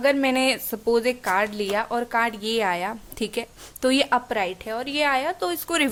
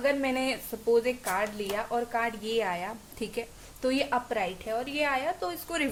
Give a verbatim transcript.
अगर मैंने सपोज एक कार्ड लिया और कार्ड ये आया, ठीक है, तो ये अपराइट है और ये आया, तो इसको